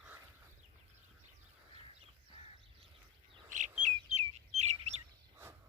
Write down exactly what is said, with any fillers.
(no speech)